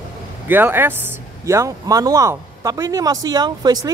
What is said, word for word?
G L S yang manual, tapi ini masih yang facelift